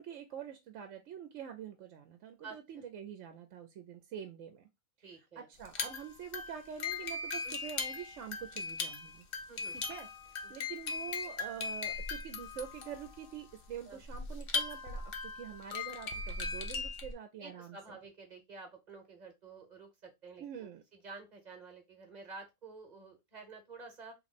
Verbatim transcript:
उनके एक और रिश्तेदार रहती है, उनके यहाँ भी उनको जाना था, उनको दो तीन अच्छा, जगह ही जाना था उसी दिन सेम डे में। ठीक है। अच्छा, अब हमसे वो क्या कह रही हैं कि मैं तो बस सुबह आऊँगी, शाम को चली जाऊँगी, हुँ, हुँ, ठीक है? हुँ, लेकिन वो अ, चूँकि दूसरों के घर रुकी थी इसलिए उनको हाँ। शाम को निकलना पड़ा। अब चूँकि हमारे घर आती तो वो दो दिन रुक के जाती ये तो आराम से। स्वाभाविक है देखिए आप अपनों के घर तो रुक सकते हैं, लेकिन हुँ। किसी जान-पहचान वाले के घर में रात को अ, ठहरना थोड़ा-सा